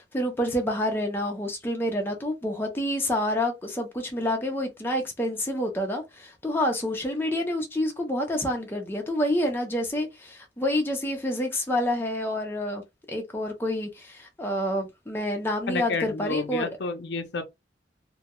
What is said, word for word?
फिर ऊपर से बाहर रहना, हॉस्टल में रहना, तो बहुत ही सारा सब कुछ मिला के वो इतना एक्सपेंसिव होता था। तो हाँ, सोशल मीडिया ने उस चीज़ को बहुत आसान कर दिया। तो वही है ना, जैसे वही जैसे ये फिजिक्स वाला है, और अ, एक और कोई, आ, मैं नाम नहीं याद कर अनअकैडमी पा रही, हो एक गया और। तो ये सब।